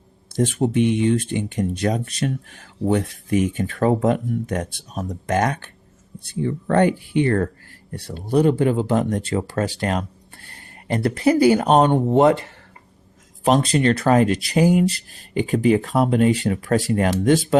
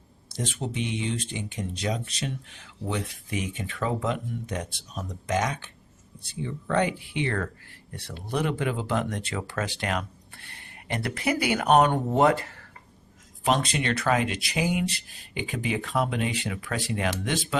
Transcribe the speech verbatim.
This will be used in conjunction with the control button that's on the back. See, right here is a little bit of a button that you'll press down. And depending on what function you're trying to change, it could be a combination of pressing down this button